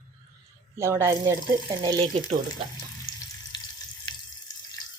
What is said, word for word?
എല്ലാം കൂടെ അരിഞ്ഞെടുത്ത് എണ്ണയിലേക്ക് ഇട്ട് കൊടുക്കാം.